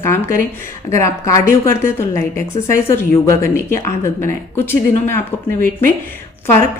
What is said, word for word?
काम करें। अगर आप कार्डियो करते हैं तो लाइट एक्सरसाइज और योगा करने की आदत बनाएं। कुछ ही दिनों में आपको अपने वेट में फर्क